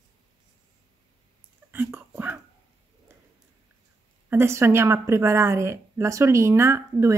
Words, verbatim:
Ecco qua. Adesso andiamo a preparare la solina, dove